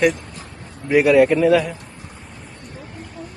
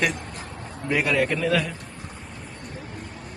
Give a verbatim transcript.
Bake ਰਿਹਾ ਕਿੰਨੇ ਦਾ ਹੈ?